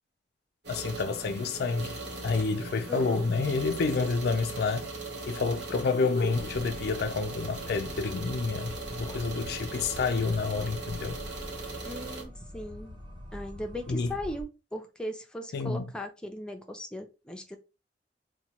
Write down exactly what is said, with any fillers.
Assim, tava saindo sangue. Aí ele foi e falou, né? Ele fez uns exames lá e falou que provavelmente eu devia estar com alguma pedrinha, alguma coisa do tipo, e saiu na hora, entendeu? Hum, sim. Ainda bem que E, saiu, porque se fosse sim, colocar aquele negócio, ia- acho que